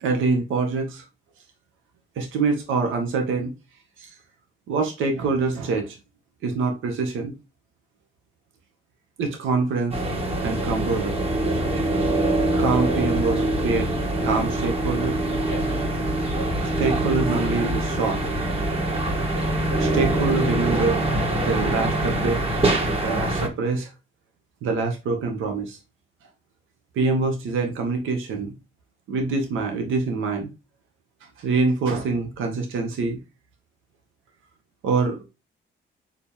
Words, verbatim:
Early in projects, estimates are uncertain. What stakeholders judge is not precision, it's confidence and composure. Calm teamwork create calm stakeholders. Stakeholder memory is short. Stakeholder remember the last update, the last surprise, the last broken promise. P M Os design communication with this, mi- with this in mind, reinforcing consistency or